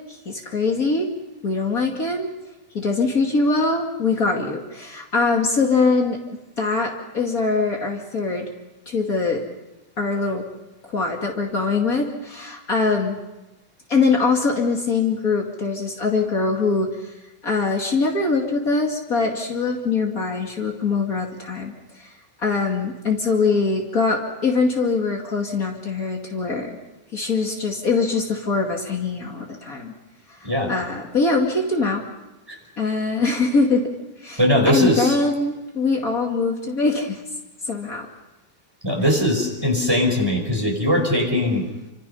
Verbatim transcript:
he's crazy, we don't like him, he doesn't treat you well, we got you. Um, so then that is our, our third to the, our little quad that we're going with. Um, and then also in the same group, there's this other girl who, uh, she never lived with us, but she lived nearby and she would come over all the time. Um, and so we got, eventually we were close enough to her to where she was just, it was just the four of us hanging out all the time. Yeah. Uh, but yeah, we kicked him out. Uh, but no, this and is... then we all moved to Vegas somehow. No, this is insane to me because like, you are taking